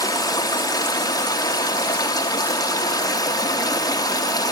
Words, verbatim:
(no speech)